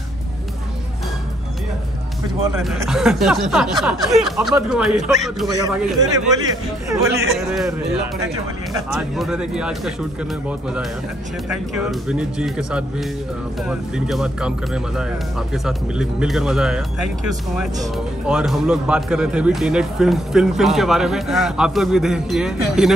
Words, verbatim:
कुछ बोल रहे थे। अब मत घुमाइए, अब मत घुमाइए, आगे चलिए। बोलिए बोलिए। अरे अरे आज बोल रहे थे कि आज का शूट करने में बहुत मजा आया। अच्छा, थैंक यू। और विनीत जी के साथ भी बहुत दिन के बाद काम करने में मजा आया, आपके साथ मिल मिलकर मजा आया। Thank you so much. और हम लोग बात कर रहे थे भी टीनेज फिल्म फिल्म फिल्म के बारे में, आप लोग भी देखिए।